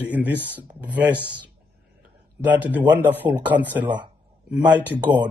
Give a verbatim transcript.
in this verse that the wonderful counselor, mighty God,